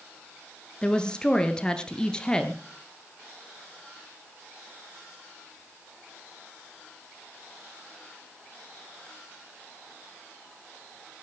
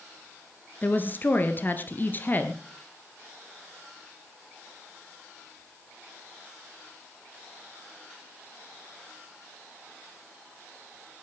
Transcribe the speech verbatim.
There was a story attached to each head.